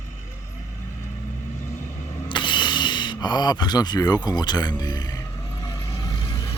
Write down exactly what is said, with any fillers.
아 백삼십 에어컨 고쳐야 했는데.